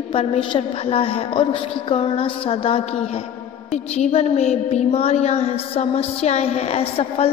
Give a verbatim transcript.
परमेश्वर भला है और उसकी करुणा सदा की है। जीवन में बीमारियां हैं, समस्याएं हैं, असफल